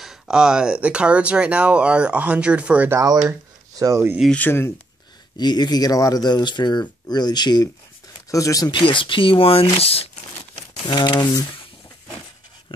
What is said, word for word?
Uh, the cards right now are a hundred for a dollar, so you shouldn't. You you can get a lot of those for really cheap. So those are some P S P ones. Um.